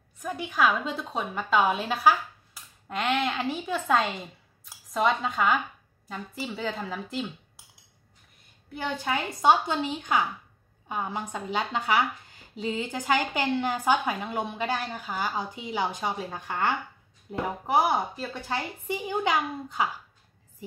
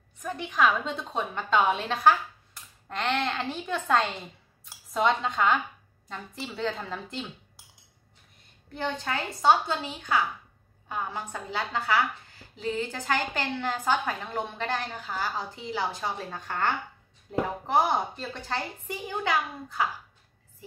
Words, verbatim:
สวัสดีค่ะเพื่อนๆทุกคนมาต่อเลยนะคะอ่าอันนี้เปียวใส่ซอสนะคะน้ำจิ้มเปียวจะทำน้ำจิ้มเปียวใช้ซอสตัวนี้ค่ะอ่ามังสวิรัตินะคะหรือจะใช้เป็นซอสหอยนางรมก็ได้นะคะเอาที่เราชอบเลยนะคะแล้วก็เปียวก็ใช้ซีอิ๊วดำค่ะ